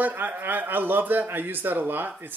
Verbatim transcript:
But I, I, I love that. I use that a lot. It's